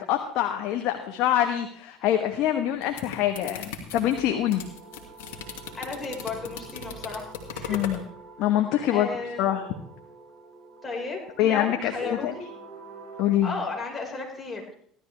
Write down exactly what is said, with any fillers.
هيتقطع، هيلزق في شعري، هيبقى فيها مليون الف حاجه يعني. طب انتي قولي. انا زيت برضه مش لينا بصراحه. امم ما منطقي برضه آه، بصراحه. طيب ايه لو عندك اسئله؟ حيواني قولي. اه انا عندي اسئله كتير.